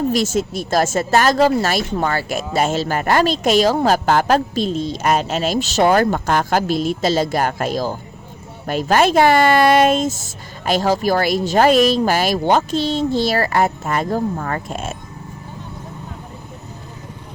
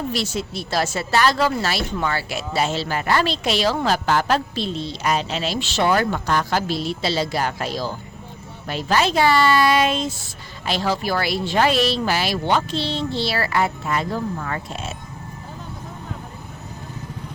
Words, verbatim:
Visit dito sa Tagum Night Market dahil marami kayong mapapagpilian and I'm sure makakabili talaga kayo. Bye-bye guys! I hope you are enjoying my walking here at Tagum Market.